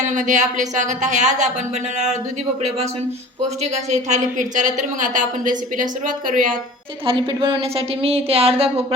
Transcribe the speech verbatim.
मध्ये आपले स्वागत आहे। आज आपण बनवणार आहोत दुधी भोपळ्यापासून पौष्टिक असे थालीपीठ। चला तर मग आता आपण रेसिपीला सुरुवात करूया। थालीपीठ बनवण्यासाठी मी इथे अर्धा भोपळा